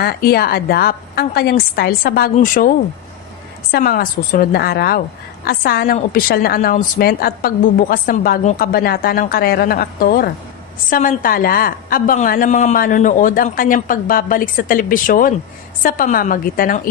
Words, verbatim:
i-adapt ang kanyang style sa bagong show. Sa mga susunod na araw, asahan ang opisyal na announcement at pagbubukas ng bagong kabanata ng karera ng aktor. Samantala, abangan ng mga manonood ang kanyang pagbabalik sa telebisyon sa pamamagitan ng